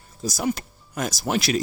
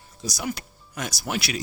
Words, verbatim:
Because some plants want you to